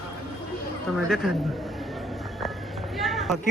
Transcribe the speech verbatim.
તમને દેખાય